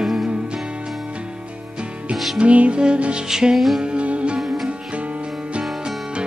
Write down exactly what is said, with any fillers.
It's me that has changed.